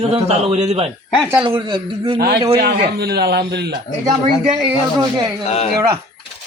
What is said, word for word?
চালু করে দিবেন হ্যাঁ চালু করে আলহামদুলিল্লাহ আলহামদুলিল্লাহ এটা আমরা এটা এটা